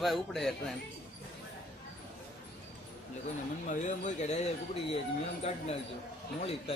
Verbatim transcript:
ભાઈ ઉપડે ટ્રેન એટલે કોઈને મનમાં એમ હોય કે ડાયરેક્ટ ઉપડી ગયા એમ કાઢી નાખજો મોડી